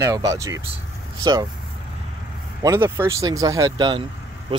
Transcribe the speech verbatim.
know about Jeeps. So one of the first things I had done was